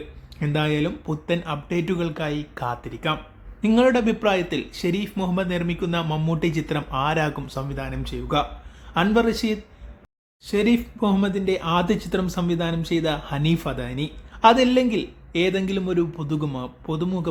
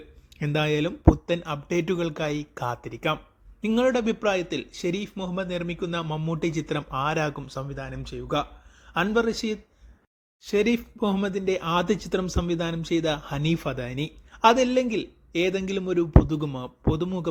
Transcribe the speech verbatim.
എന്തായാലും പുത്തൻ അപ്ഡേറ്റുകൾക്കായി കാത്തിരിക്കാം. നിങ്ങളുടെ അഭിപ്രായത്തിൽ ഷെരീഫ് മുഹമ്മദ് നിർമ്മിക്കുന്ന മമ്മൂട്ടി ചിത്രം ആരാകും സംവിധാനം ചെയ്യുക? അൻവർ റഷീദ്, ഷെരീഫ് മുഹമ്മദിന്റെ ആദ്യ ചിത്രം സംവിധാനം ചെയ്ത ഹനീഫ് അദാനി, അതല്ലെങ്കിൽ ഏതെങ്കിലും ഒരു പുതുമുഖ പുതുമുഖ